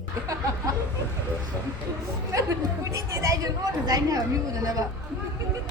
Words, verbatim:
估计你在这落着在那儿溜着呢吧。